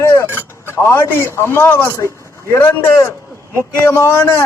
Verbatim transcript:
ஆடி அமாவாசை இரண்டு முக்கியமான